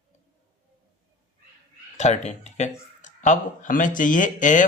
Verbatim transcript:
Thirteen, ठीक है। अब हमें चाहिए एफ